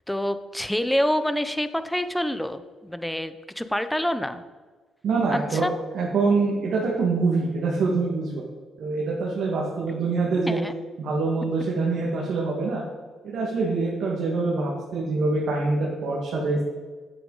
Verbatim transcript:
তো ছেলেও মানে সেই কথাই চললো, মানে কিছু পাল্টালো না? না না, আচ্ছা। এখন এখন এটা তো একটা মুভি, এটা তো তুমি বুঝো। তো এটা তো আসলে বাস্তবের দুনিয়াতে যে হ্যাঁ। ভালো মন্দ সেটা নিয়ে তো আসলে হবে না। এটা আসলে ডিরেক্টর যেভাবে ভাবছে, যেভাবে কাহিনীটার পট সাজাইছে,